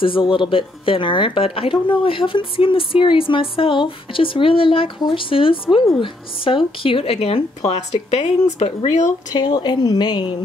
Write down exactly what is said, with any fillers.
is a little bit thinner, but I don't know, I haven't seen the series myself. I just really like horses. Woo! So cute. Again, plastic bangs, but real tail and mane.